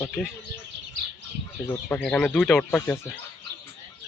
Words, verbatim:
ওকে, এই যে উট পাখি, এখানে দুইটা উট পাখি আছে।